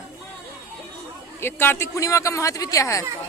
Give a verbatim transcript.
ये कार्तिक पूर्णिमा का महत्व क्या है?